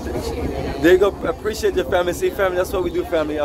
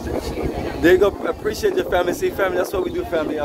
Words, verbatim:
There you go. Appreciate your family. See, family, that's what we do, family.